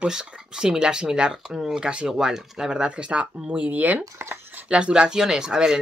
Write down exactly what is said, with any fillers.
pues similar, similar, casi igual. La verdad que está muy bien. Las duraciones, a ver,